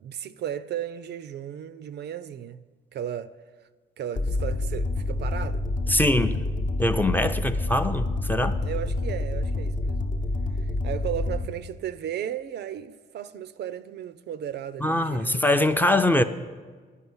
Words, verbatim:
bicicleta em jejum de manhãzinha. Aquela, aquela bicicleta que você fica parado. Sim. Ergométrica que falam? Será? Eu acho que é, eu acho que é isso mesmo. Aí eu coloco na frente da T V e aí faço meus quarenta minutos moderados ali Ah, você de, faz em casa mesmo.